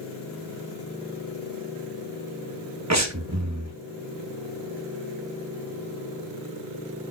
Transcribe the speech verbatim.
(no speech)